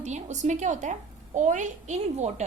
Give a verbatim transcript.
होती है उसमें क्या होता है, ऑयल इन वाटर,